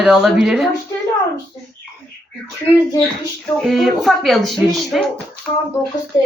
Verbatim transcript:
alabilirim. Kaç T L almıştın? iki yüz yetmiş dokuz. Ee, ufak bir alışverişti. Şu an dokuz T L.